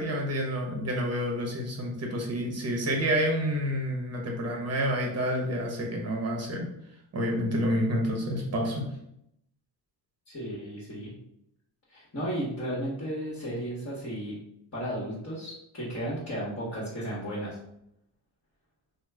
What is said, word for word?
Obviamente ya no, ya no veo los Simpsons, tipo, si, si sé que hay un- una temporada nueva y tal, ya sé que no va a ser obviamente lo mismo, entonces paso.